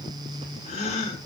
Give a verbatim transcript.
(no speech)